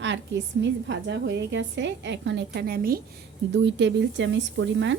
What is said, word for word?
আর কিশমিশ ভাজা হয়ে গেছে। এখন এখানে আমি দুই টেবিল চামচ পরিমাণ